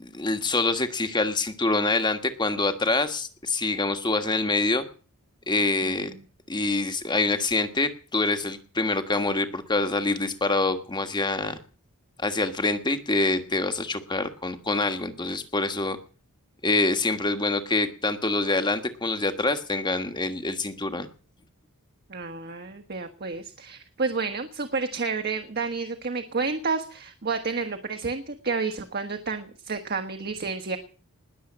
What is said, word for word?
el solo se exija el cinturón adelante, cuando atrás, si digamos tú vas en el medio eh, y hay un accidente, tú eres el primero que va a morir porque vas a salir disparado como hacia, hacia el frente y te, te vas a chocar con, con algo. Entonces, por eso eh, siempre es bueno que tanto los de adelante como los de atrás tengan el, el cinturón. Ah, vea pues. Pues bueno, súper chévere, Dani, eso que me cuentas. Voy a tenerlo presente. Te aviso cuando tan saca mi licencia.